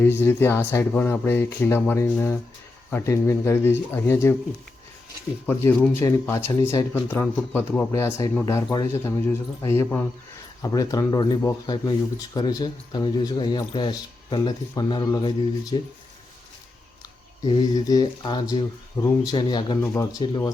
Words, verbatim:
એવી જ રીતે આ સાઈડ પણ આપણે ખીલા મારીને અટેચમેન્ટ કરી દઈશું. અહીંયા જે ઉપર જે રૂમ છે એની પાછળની સાઈડ પણ ત્રણ ફૂટ પતરું આપણે આ સાઈડનો ડાર પાડ્યો છે. તમે જોઈ શકો અહીંયા પણ આપણે ત્રણ દોઢની બોક્સ ટાઈપનો યુઝ કર્યો છે. તમે જોઈ શકો અહીંયા આપણે પહેલાંથી પન્નારો લગાવી દીધું છે. એવી જ રીતે આ જે રૂમ છે એની આગળનો ભાગ છે એટલે